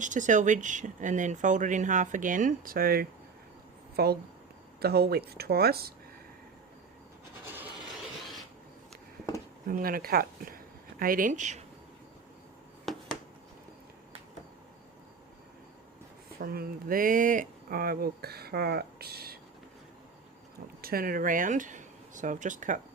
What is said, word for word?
to selvage and then fold it in half again, so fold the whole width twice. I'm going to cut eight inch from there. I will cut, I'll turn it around, so I've just cut